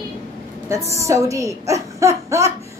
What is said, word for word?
That's so deep.